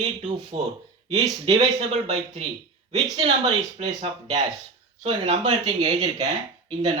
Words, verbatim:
three two four is divisible by three. Which number is place of dash? So இந்த number எடுத்து இங்க எழுதியிருக்கேன். இந்த